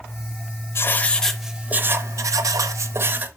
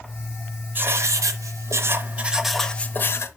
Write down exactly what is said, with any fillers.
(no speech)